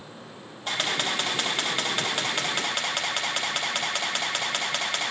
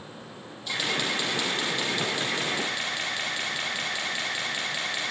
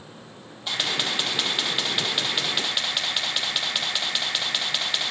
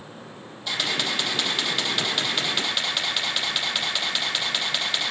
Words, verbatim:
(no speech)